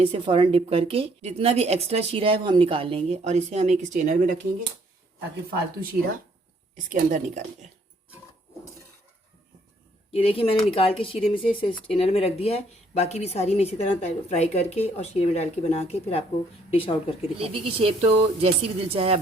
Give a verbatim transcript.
इसे फौरन डिप करके जितना भी एक्स्ट्रा शीरा है वो हम निकाल लेंगे और इसे हम एक स्ट्रेनर में रखेंगे ताकि फालतू शीरा इसके अंदर निकल जाए। ये देखिए मैंने निकाल के शीरे में से इसे स्ट्रेनर में रख दिया है। बाकी भी सारी मैं इसी तरह फ्राई करके और शीरे में डाल के बना के फिर आपको डिश आउट करके जलेबी की शेप तो जैसी भी दिल चाहे